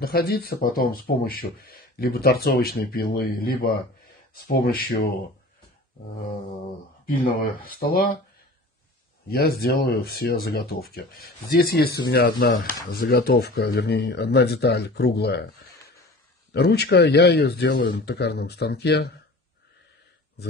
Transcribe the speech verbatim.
находиться, потом с помощью либо торцовочной пилы, либо с помощью э, пильного стола я сделаю все заготовки. Здесь есть у меня одна заготовка, вернее, одна деталь круглая ручка. Я ее сделаю на токарном станке.